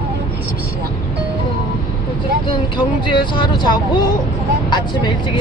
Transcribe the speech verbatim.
가십시오. 어쨌든 경주에서 하루 자고 아침에 일찍